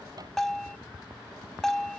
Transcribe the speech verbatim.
(no speech)